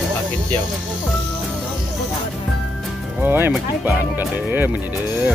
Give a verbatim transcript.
ปลาเค็มเจียวโอ้ยมากินปลาเหมือนกันเด้อมื้อนี้เด้อ